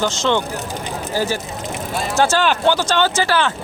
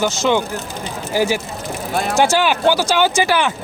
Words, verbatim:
দর্শক এই যে চাচা কত চা হচ্ছে এটা?